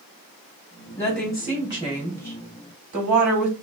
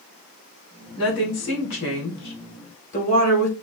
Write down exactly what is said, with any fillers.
Nothing seemed changed. The water was